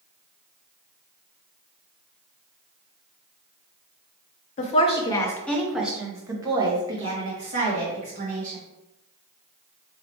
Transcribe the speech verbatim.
Before she could ask any questions, the boys began an excited explanation.